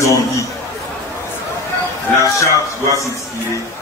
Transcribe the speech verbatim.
zombies. La charte doit s'inspirer